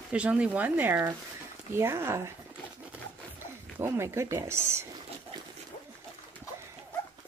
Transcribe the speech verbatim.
There's only one there. Yeah. Oh my goodness.